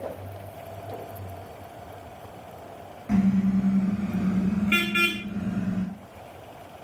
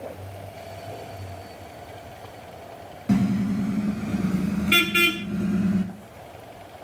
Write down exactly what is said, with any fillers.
(no speech)